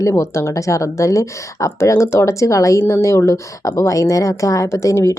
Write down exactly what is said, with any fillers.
മൊത്തം കേട്ടോ ഛർദ്ദൽ അപ്പോഴങ്ങ് തുടച്ച് കളയുന്നതേ ഉള്ളൂ. അപ്പോൾ വൈകുന്നേരമൊക്കെ ആയപ്പോഴത്തേന് വീട്ടിൽ